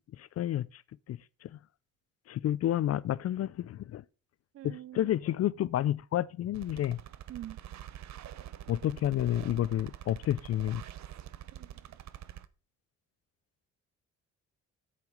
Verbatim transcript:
시간이었지 그때 진짜. 지금 또한 마, 마찬가지고. 음. 사실 지금 좀 많이 좋아지긴 했는데 음. 어떻게 하면은 이거를 없앨 수 있는지.